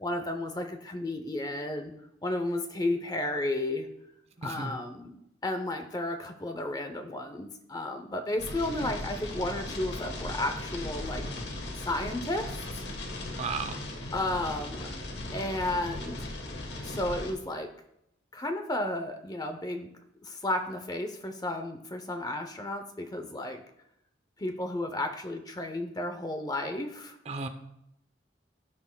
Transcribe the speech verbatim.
One of them was, like, a comedian, one of 'em was Katy Perry, um, and, like, there are a couple other random ones, um, but basically only, like, I think one or two of them were actual, like, scientists. Wow. Um, and so it was, like, kind of a, you know, big slap in the face for some for some astronauts because, like, people who have actually trained their whole life Uh-huh.